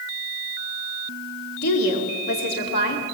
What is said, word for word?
Do you? Was his reply.